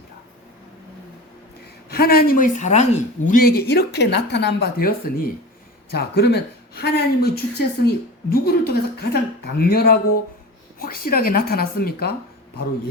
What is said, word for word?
하나님의 사랑이 우리에게 이렇게 나타난 바 되었으니, 자, 그러면 하나님의 주체성이 누구를 통해서 가장 강렬하고 확실하게 나타났습니까? 바로